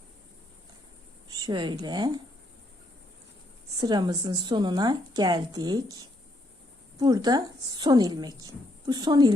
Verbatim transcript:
Şöyle sıramızın sonuna geldik. Burada son ilmek. Bu son ilmek.